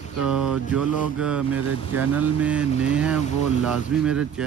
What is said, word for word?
तो जो लोग मेरे चैनल में नए हैं वो लाजमी मेरे